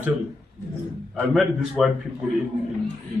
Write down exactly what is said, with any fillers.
I've met these white people in, in, in